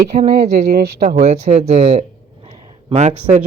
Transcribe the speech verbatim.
এখানে যে জিনিসটা হয়েছে যে মার্কসের